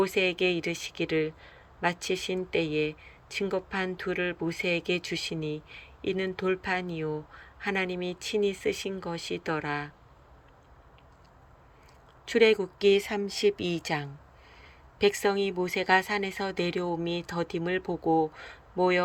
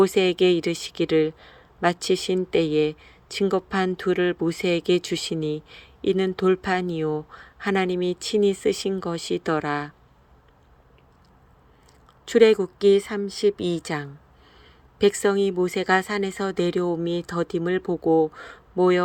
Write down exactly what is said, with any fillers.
모세에게 이르시기를 마치신 때에 증거판 둘을 모세에게 주시니 이는 돌판이요 하나님이 친히 쓰신 것이더라. 출애굽기 삼십이 장. 백성이 모세가 산에서 내려옴이 더딤을 보고 모여